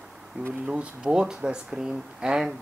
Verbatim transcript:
you will lose both the screen and